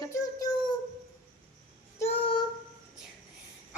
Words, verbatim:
Choo choo.